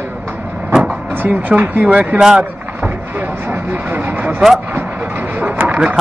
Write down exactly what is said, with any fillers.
Team Chunky working hard. What's that? The